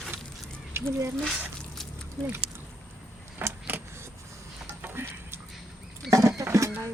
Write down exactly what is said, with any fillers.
biar mas nih.